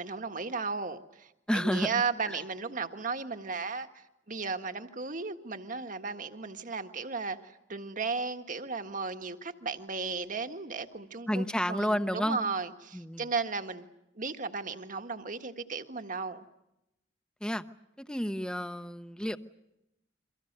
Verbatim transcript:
Mình hổng đồng ý đâu, tại vì á ba mẹ mình lúc nào cũng nói với mình là á bây giờ mà đám cưới mình á là ba mẹ của mình sẽ làm, kiểu là, rình rang, kiểu là, mời nhiều khách bạn bè đến để cùng chung vui Hoành chúc tráng mừng luôn, đúng đúng không? rồi, cho Ừm. nên là mình biết là ba mẹ mình hổng đồng ý theo cái kiểu của mình đâu. Thế à? Thế thì, ờ, liệu